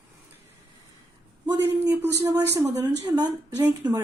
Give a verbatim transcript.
Modelimin yapılışına başlamadan önce hemen renk numaralarını